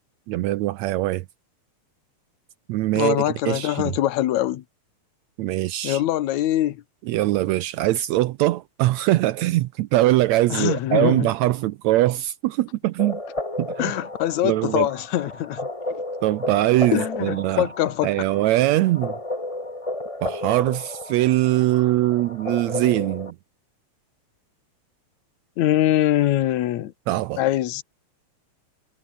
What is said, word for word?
جماد وحيوان. اه انا معاك، انا ده ماشي. هتبقى حلوة قوي. ماشي. يلا ولا ايه؟ يلا يا باشا، عايز قطة؟ كنت هقول لك عايز حيوان بحرف القاف. عايز لا قطة بجد. طبعا. طب عايز فكر فكر. حيوان بحرف ال- الزين. مم. صعبة. عايز